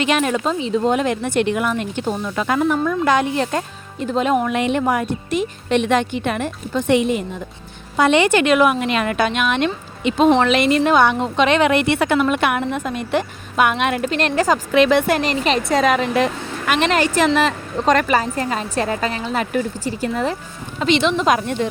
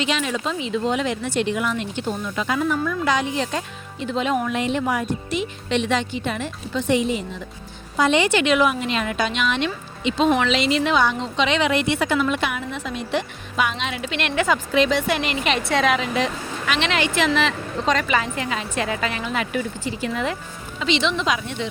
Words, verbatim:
ക്കാൻ എളുപ്പം ഇതുപോലെ വരുന്ന ചെടികളാണെന്ന് എനിക്ക് തോന്നുന്നു കേട്ടോ. കാരണം നമ്മളും ഡാലിയൊക്കെ ഇതുപോലെ ഓൺലൈനിൽ വരുത്തി വലുതാക്കിയിട്ടാണ് ഇപ്പോൾ സെയിൽ ചെയ്യുന്നത്. പല ചെടികളും അങ്ങനെയാണ് കേട്ടോ. ഞാനും ഇപ്പോൾ ഓൺലൈനിൽ നിന്ന് വാങ്ങും. കുറേ വെറൈറ്റീസൊക്കെ നമ്മൾ കാണുന്ന സമയത്ത് വാങ്ങാറുണ്ട്. പിന്നെ എൻ്റെ സബ്സ്ക്രൈബേഴ്സ് തന്നെ എനിക്ക് അയച്ചു തരാറുണ്ട്. അങ്ങനെ അയച്ചു തന്ന കുറേ പ്ലാന്റ്സ് ഞാൻ കാണിച്ചു തരാം കേട്ടോ, ഞങ്ങൾ നട്ടുപിടിപ്പിച്ചിരിക്കുന്നത്. അപ്പോൾ ഇതൊന്ന് പറഞ്ഞു തീർന്നു.